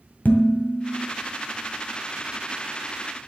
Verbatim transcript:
(no speech)